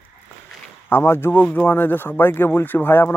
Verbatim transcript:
আমার যুবক জওয়ানেদের সবাইকে বলছি, ভাই আপনার